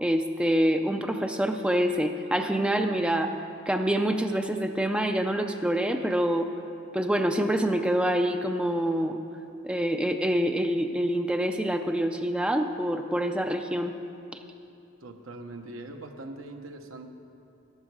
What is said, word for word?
este, un profesor fue ese. Al final, mira, cambié muchas veces de tema y ya no lo exploré, pero pues bueno, siempre se me quedó ahí como eh, eh, el, el interés y la curiosidad por, por esa región. Totalmente, y es bastante interesante.